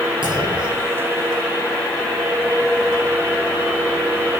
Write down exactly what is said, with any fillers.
(no speech)